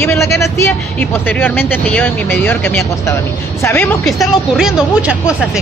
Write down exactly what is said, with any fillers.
lleven la canastilla y posteriormente se lleven mi medidor que me ha costado a mí. Sabemos que están ocurriendo muchas cosas en